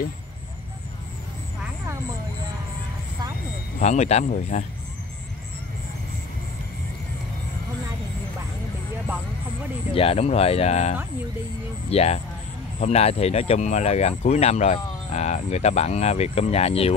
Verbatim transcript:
Khoảng mười tám người. Khoảng mười tám người ha. Hôm nay thì nhiều bạn bị bận không có đi được. Dạ đúng rồi. Là... Có nhiều đi nhiều. Dạ. Hôm nay thì nói chung là gần cuối năm rồi. À, người ta bận việc trong nhà nhiều.